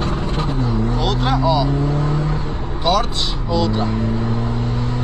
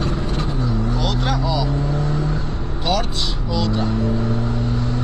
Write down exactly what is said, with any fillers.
Outra, ó. Cortes, outra.